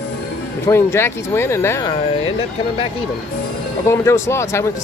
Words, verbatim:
between Jackie's win and now I end up coming back even. Oklahoma Joe Slots, I went to